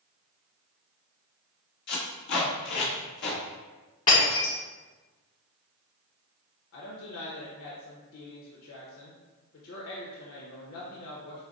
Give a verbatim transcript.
I don't deny that I've had some dealings with Jackson, but you're Egerton, I know nothing of what